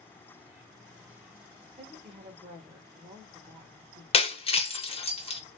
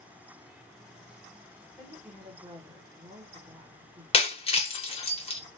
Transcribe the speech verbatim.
Said that she had a brother, the Lord forgot him too.